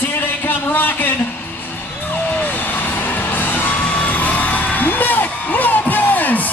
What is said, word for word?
Here they come rocking. Nick Lopez!